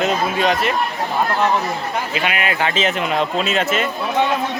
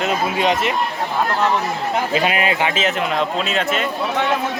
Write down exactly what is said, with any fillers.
বুন্দি আছে, এখানে ঘাটি আছে, মানে পনির আছে।